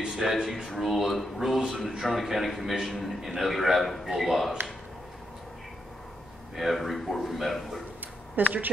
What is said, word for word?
statutes, rule, rules of the Natrona County Commission, and other applicable laws. May I have a report from Madam Clerk? Mister Chair.